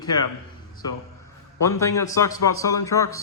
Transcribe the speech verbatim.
cab. So one thing that sucks about Southern trucks,